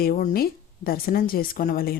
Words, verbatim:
దేవుణ్ణి దర్శనం చేసుకొనవలెను.